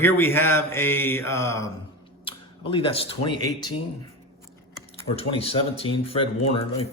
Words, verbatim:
Here we have a, um, I believe that's twenty eighteen or twenty seventeen Fred Warner. Let me